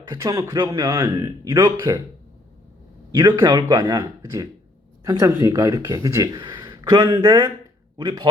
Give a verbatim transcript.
대충 한번 그려보면 이렇게 이렇게 나올 거 아니야, 그치? 삼차함수니까 이렇게, 그치? 그런데 우리